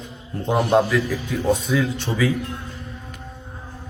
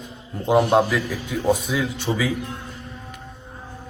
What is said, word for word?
মোকাররম বাবরির একটি অশ্লীল ছবি